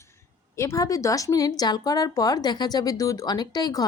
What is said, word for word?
এভাবে দশ মিনিট জাল করার পর দেখা যাবে দুধ অনেকটাই ঘন